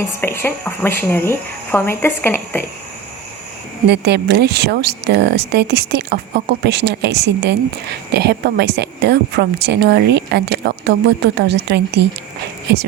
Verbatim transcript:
inspection of machinery for matters connected. The table shows the statistic of occupational accident that happened by sector from January until October two thousand twenty. As